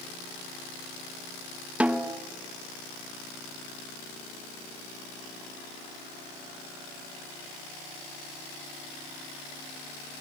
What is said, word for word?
(no speech)